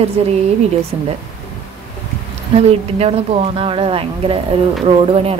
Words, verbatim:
ചെറിയ ചെറിയ വീഡിയോസ് ഉണ്ട്. വീട്ടിൻ്റെ അവിടെ നിന്ന് പോകുന്ന അവിടെ ഭയങ്കര ഒരു റോഡ് പണി